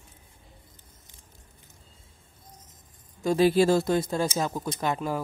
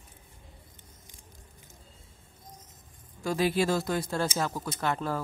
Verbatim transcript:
तो देखिए दोस्तों, इस तरह से आपको कुछ काटना होगा।